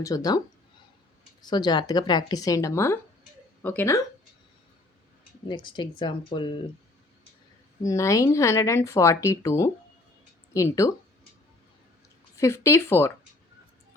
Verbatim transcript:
చూద్దాం. సో జాగ్రత్తగా ప్రాక్టీస్ చేయండి అమ్మా, ఓకేనా. Next example, nine hundred and forty two into fifty four